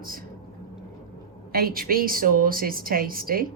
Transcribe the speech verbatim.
H B sauce is tasty.